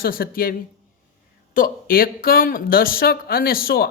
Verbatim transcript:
એકસો સત્યાવીસ. તો એકમ, દશક અને સો